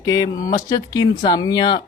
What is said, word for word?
कि मस्जिद की इंतज़ामिया